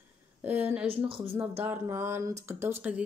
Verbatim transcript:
نعجنو خبزنا في دارنا، نتقداو تقضيه